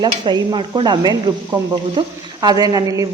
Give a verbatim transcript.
ಎಲ್ಲ ಫ್ರೈ ಮಾಡ್ಕೊಂಡು ಆಮೇಲೆ ರುಬ್ಕೊಬಹುದು. ಆದರೆ ನಾನಿಲ್ಲಿ